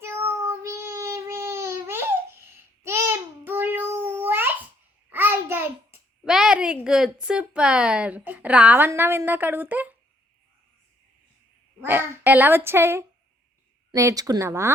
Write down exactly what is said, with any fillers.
to be the bluest idol. Very good, super. రావన్నా ఇందాక అడిగితే ఎలా వచ్చాయి నేర్చుకున్నావా?